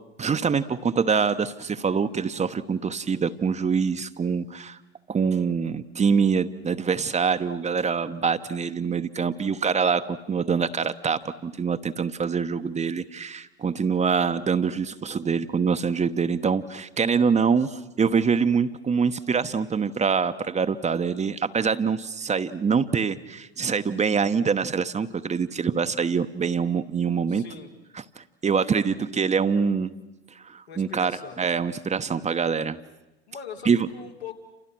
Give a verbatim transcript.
justamente por conta da, das que você falou, que ele sofre com torcida, com juiz, com, com time adversário, a galera bate nele no meio de campo e o cara lá continua dando a cara a tapa, continua tentando fazer o jogo dele, continua dando o discurso dele, continua sendo o jeito dele. Então, querendo ou não, eu vejo ele muito como uma inspiração também para a garotada. Ele, apesar de não, sair, não ter se saído bem ainda na seleção, que eu acredito que ele vai sair bem em um, em um momento, sim, eu acredito que ele é um, um cara, é uma inspiração para a galera. Mano, eu só e... fico um pouco,